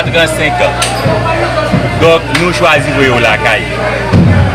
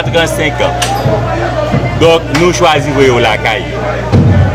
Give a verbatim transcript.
trente-cinq ans. Donc, nous choisissons la caille.